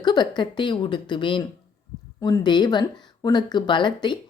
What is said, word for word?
வெட்கத்தை உடுத்துவேன். உன் தேவன் உனக்கு பலத்தை